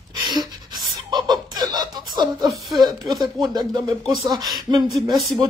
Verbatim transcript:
Si maman t'es là, tout ça m'a fait, puis on te prend dans même comme ça, même dit merci bon